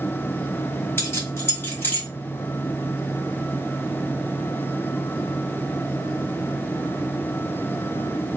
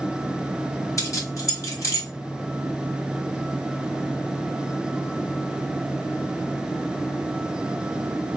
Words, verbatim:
(no speech)